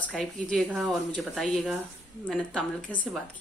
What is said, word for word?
Subscribe कीजिएगा और मुझे बताइएगा मैंने तमिल कैसे बात की।